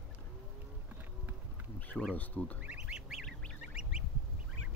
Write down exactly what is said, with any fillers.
Все растут.